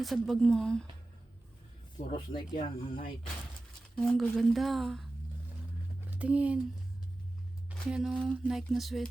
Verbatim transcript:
Sa bag mo? Puro snake yan, Nike. Oh, ang gaganda. Patingin. Yan o, Nike na sweat.